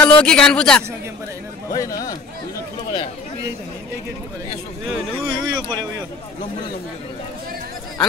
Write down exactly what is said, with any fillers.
लोकी खान पूजा होइन ठुलो बडा